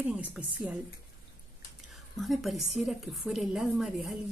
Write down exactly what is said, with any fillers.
en especial, más me pareciera que fuera el alma de alguien